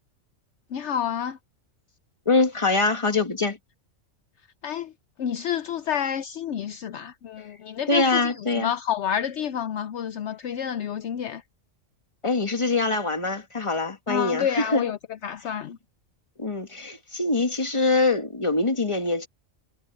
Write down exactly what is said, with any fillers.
你好啊。嗯，好呀，好久不见。哎，你是住在悉尼是吧？嗯，你那边附近对呀，有什么对呀。好玩儿的地方吗？或者什么推荐的旅游景点？哎，你是最近要来玩吗？太好了，欢迎你嗯，啊。对呀，我有这个打算。嗯，悉尼其实有名的景点你也知